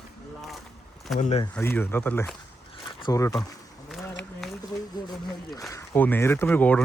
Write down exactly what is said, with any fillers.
അതല്ലേ? അയ്യോ ഇതിനകത്തല്ലേ, സോറി കേട്ടോ. ഓ നേരിട്ട് പോയി ഗോഡൗൺ